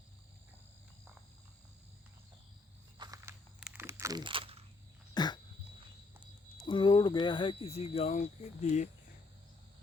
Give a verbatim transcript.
Road गया है किसी गांव के लिए।